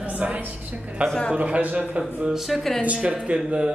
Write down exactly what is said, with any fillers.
الله يعيشك. شكرا. حابب تقولوا حاجه؟ بحب شكرا. التيشيرت كان